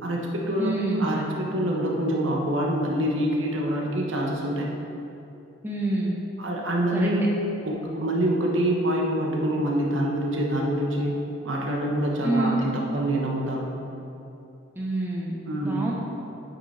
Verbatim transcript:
ఆ రెస్పెక్ట్ వోళ్ళకి ఆ హ్మ్. రెస్పెక్ట్ వల్ల గూడా కొంచెం ఆ బాండ్ మళ్ళీ రీక్రియేట్ అవ్వడానికి ఛాన్సెస్ ఉంటాయి. హ్మ్. ఆహ్, అండ్ కరెక్టే. ఒక్ మళ్ళీ ఒకటే పాయింట్ పట్టుకొని మళ్ళీ దాని గురించే, దాని గురించే మాట్లాడడం కూడా చాలా హ్మ్. అది తప్పని నేను నమ్ముతాను. హ్మ్. హ్మ్. బావుంది.